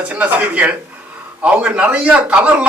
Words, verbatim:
சின்ன செய்திகள். அவங்க நிறைய கலர்லாம்